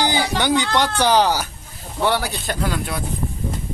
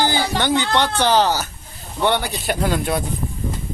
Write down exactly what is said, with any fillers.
nang mi pacha bola na ke khep hanam jaw